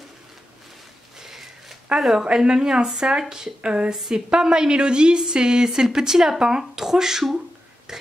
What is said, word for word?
Alors, elle m'a mis un sac, euh, c'est pas My Melody, c'est le petit lapin, trop chou.